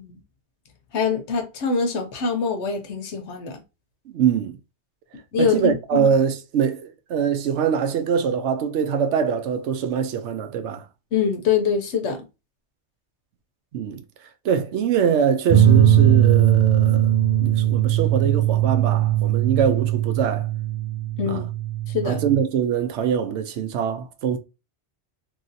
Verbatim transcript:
还有他唱那首《泡沫》，我也挺喜欢的。嗯，你有那基本听过吗？呃每呃喜欢哪些歌手的话，都对他的代表作都是蛮喜欢的，对吧？嗯，对对，是的。嗯，对，音乐确实是是我们生活的一个伙伴吧，我们应该无处不在嗯，啊。是的。他真的是能陶冶我们的情操，丰